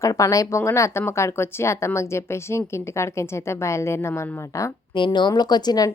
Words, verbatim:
అక్కడ పని అయిపోగానే అత్తమ్మ కాడికి వచ్చి అత్తమ్మకి చెప్పేసి ఇంక ఇంటి కాడికి నుంచి అయితే బయలుదేరినాం అనమాట. నేను నోములకు వచ్చిన